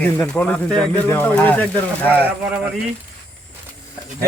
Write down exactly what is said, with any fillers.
দিন দেন পলিথিন দেন